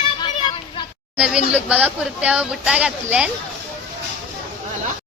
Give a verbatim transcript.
नवीन look बघा, कुर्त्या बुट्टा घातल्यान.